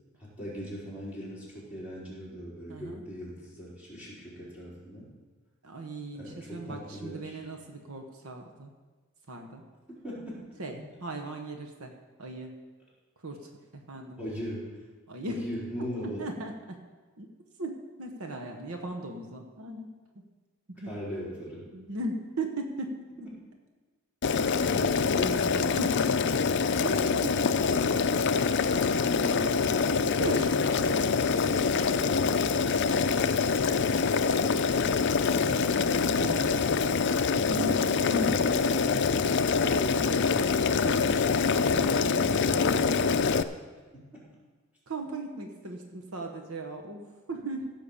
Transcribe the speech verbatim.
Hatta gece falan girmesi çok eğlenceli oluyor. Böyle Aha. gökte yıldızlar, hiç ışık yok etrafında. Ay bir şey Yani söyleyeyim çok mi? Bak tatlı bir şimdi beni yer. nasıl bir korku saldı. Sardı. Şey hayvan gelirse ayı, kurt efendim. Ayı, Ayı. ayı, mu, Mesela yani yaban domuzu. karga yaparı. Kampa gitmek istemiştim sadece ya. Of.